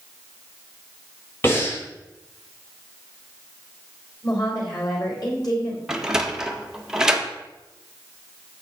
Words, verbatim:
Muhammad, however, indignantly